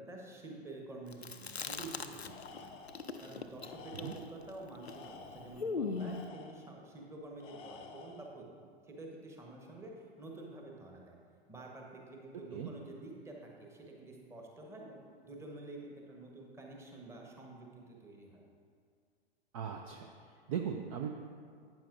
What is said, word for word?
এটা শিল্পের কর্মসূচি দর্শকের অভিজ্ঞতা ও মানসিকতা শিল্পকর্মে যে উপস্থাপন সেটাও কিন্তু সময়ের সঙ্গে নতুনভাবে ধরা দেয়। বারবার দেখলে কিন্তু দোকানের যে দিকটা থাকে সেটা কিন্তু স্পষ্ট হয়, দুটো মিলে কিন্তু একটা নতুন কানেকশন বা সংযোগ কিন্তু তৈরি হয়। আচ্ছা, দেখুন আমি